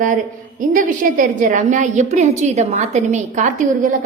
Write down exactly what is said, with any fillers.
இந்த விஷயம் தெரிஞ்ச ரம்யா எப்படியாச்சும் இதை மாத்தணுமே, கார்த்தி ஒருவேளை